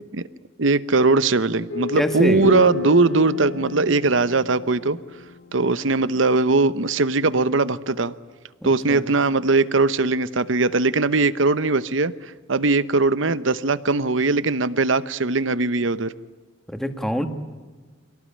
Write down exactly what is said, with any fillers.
ए- एक करोड़ शिवलिंग मतलब कैसे? पूरा दूर दूर तक, मतलब एक राजा था कोई तो तो उसने मतलब वो शिव जी का बहुत बड़ा भक्त था। तो उसने अच्छा। इतना मतलब एक करोड़ शिवलिंग स्थापित किया था, लेकिन अभी एक करोड़ नहीं बची है। अभी एक करोड़ में दस लाख कम हो गई है, लेकिन नब्बे लाख शिवलिंग अभी भी है उधर। अरे काउंट